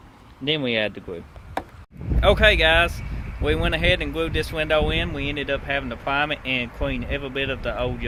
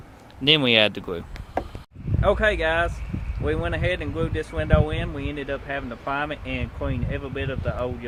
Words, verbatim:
Then we add the glue. Okay guys, we went ahead and glued this window in. We ended up having to prime it and clean every bit of the old